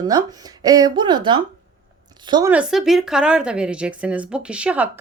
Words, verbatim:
Burada sonrası bir karar da vereceksiniz bu kişi hakkında.